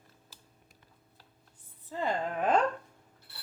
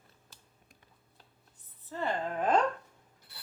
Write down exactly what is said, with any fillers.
So